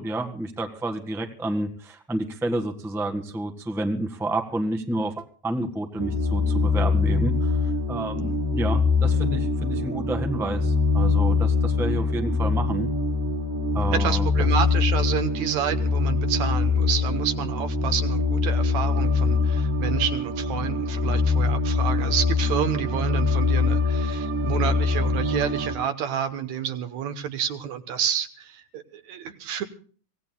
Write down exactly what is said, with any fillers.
ja, mich da quasi direkt an an die Quelle sozusagen zu zu wenden vorab und nicht nur auf Angebote mich zu zu bewerben eben. Ähm, ja, das finde ich finde ich 'n guter Hinweis. Also, das das werde ich auf jeden Fall machen. Etwas Äh, das problematischer sind die Seiten, wo man bezahlen muss. Da muss man aufpassen und gute Erfahrungen von Menschen und Freunden vielleicht vorher abfragen. Also, es gibt Firmen, die wollen dann von dir 'ne monatliche oder jährliche Rate haben, indem sie 'ne Wohnung für dich suchen und das, äh, äh, fü